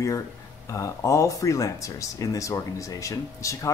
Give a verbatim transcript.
We are uh, all freelancers in this organization. Chicago